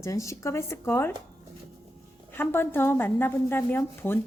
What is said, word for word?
완전 C컵 했을걸. 한 번 더 만나본다면 본